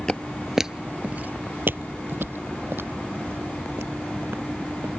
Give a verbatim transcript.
(no speech)